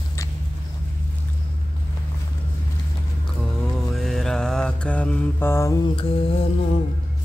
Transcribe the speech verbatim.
Kowe ra gampang kemu